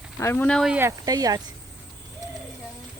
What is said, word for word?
আর মনে হয় ওই একটাই আছে।